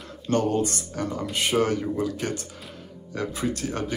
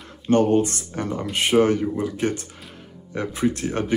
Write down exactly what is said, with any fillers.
novels, and I'm sure you will get uh, pretty addicted